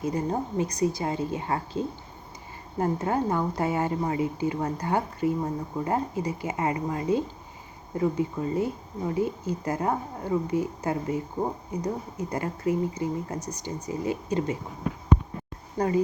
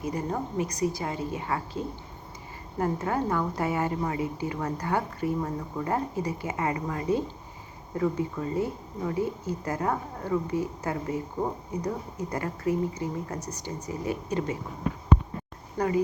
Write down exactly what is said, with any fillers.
ಇದನ್ನು ಮಿಕ್ಸಿ ಜಾರಿಗೆ ಹಾಕಿ ನಂತರ ನಾವು ತಯಾರು ಮಾಡಿಟ್ಟಿರುವಂತಹ ಕ್ರೀಮನ್ನು ಕೂಡ ಇದಕ್ಕೆ ಆ್ಯಡ್ ಮಾಡಿ ರುಬ್ಬಿಕೊಳ್ಳಿ. ನೋಡಿ, ಈ ಥರ ರುಬ್ಬಿ ತರಬೇಕು. ಇದು ಈ ಥರ ಕ್ರೀಮಿ ಕ್ರೀಮಿ ಕನ್ಸಿಸ್ಟೆನ್ಸಿಯಲ್ಲಿ ಇರಬೇಕು. ನೋಡಿ,